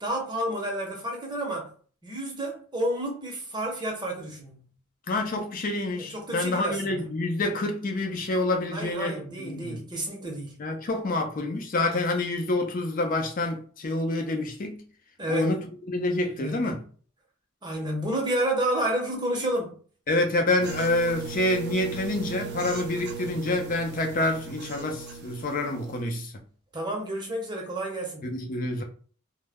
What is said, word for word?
daha pahalı modellerde fark eder ama yüzde onluk bir far, fiyat farkı düşünün. Ha, çok bir şey değilmiş. Çok da ben şey daha öyle yüzde kırk gibi bir şey olabileceğini... Hayır, hayır, değil, değil. Kesinlikle değil. Yani çok makulmüş. Zaten hani yüzde otuzda baştan şey oluyor demiştik. Evet. Onu tutun edecektir değil mi? Aynen. Bunu bir ara daha da ayrıntılı konuşalım. Evet ya, ben e, şey niyetlenince, paramı biriktirince ben tekrar inşallah sorarım bu konuyu size. Tamam, görüşmek üzere. Kolay gelsin. Görüşürüz.